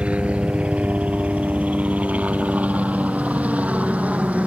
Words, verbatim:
(no speech)